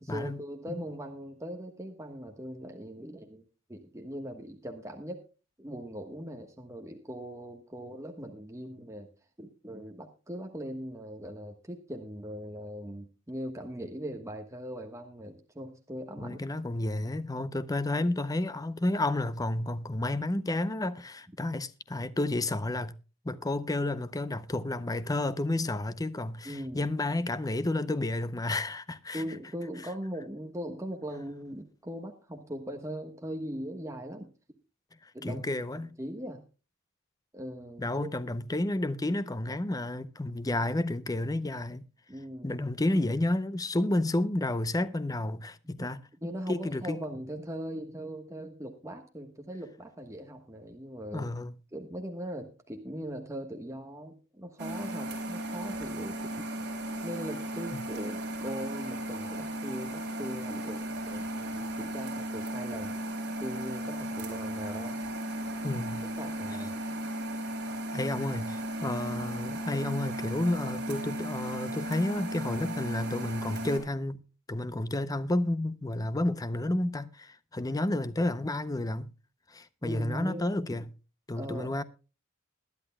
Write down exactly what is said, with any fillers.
Mà tôi tới môn văn, tới cái cái văn là tôi lại bị bị kiểu như là bị trầm cảm nhất, buồn ngủ nè, xong rồi bị cô cô lớp mình ghim nè, rồi bắt cứ bắt lên là gọi là thuyết trình, rồi là nêu cảm nghĩ về bài thơ bài văn này, cho tôi ám ảnh. cái đó còn dễ thôi. Tôi tôi tôi thấy tôi thấy tôi thấy ông là còn còn còn may mắn chán á. tại tại tôi chỉ sợ là bà cô kêu là mà kêu đọc thuộc lòng bài thơ tôi mới sợ, chứ còn Ừ. dăm ba cái cảm nghĩ tôi lên tôi bịa được mà. tôi tôi cũng có một tôi cũng có một lần cô bắt học thuộc bài thơ thơ gì á, dài lắm, Chuyện đồng Kiều á. chí à. Ờ, Đâu, trong đồng chí nó đồng chí nó còn ngắn mà còn dài, cái Truyện Kiều nó dài. ừ. Đồng chí nó dễ nhớ lắm. Súng bên súng đầu sát bên đầu gì ta. Như nó không cái cái có rồi cái. theo phần theo thơ theo theo lục bát, thì tôi thấy lục bát là dễ học này, nhưng mà ờ, kiểu mấy cái đó là kiểu như là thơ tự do, nó khó học, nó khó hiểu, nên là tôi kiểu cô một tuần của bác tôi bắt tôi học thuộc, ờ, kiểm tra học thuộc hai lần, tôi có học thuộc một lần nào đó, ừ. rất là à. Ê ông ơi, ờ, ê ông ơi kiểu ờ, tôi tôi ờ, tôi thấy á, cái hồi lớp mình là tụi mình còn chơi thân tụi mình còn chơi thân với, gọi là với một thằng nữa đúng không ta? Hình như nhóm tụi mình tới khoảng ba người lận, mà giờ thằng đó nó Ừ, tới rồi kìa. Tụi tụi mình ờ, qua.